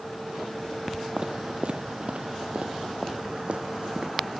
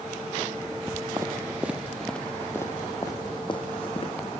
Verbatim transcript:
(no speech)